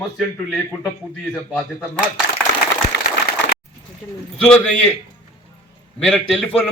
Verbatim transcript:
సమస్య అంటూ లేకుండా పూర్తి చేసే బాధ్యత నాది. మీరు టెలిఫోన్